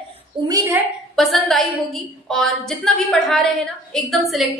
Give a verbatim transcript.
उम्मीद है पसंद आई होगी और जितना भी पढ़ा रहे हैं ना एकदम सिलेक्ट